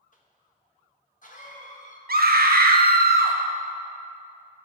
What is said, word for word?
(no speech)